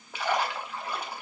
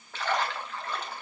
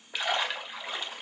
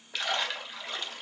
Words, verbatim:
(no speech)